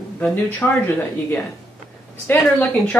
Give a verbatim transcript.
the new charger that you get. Standard looking charger.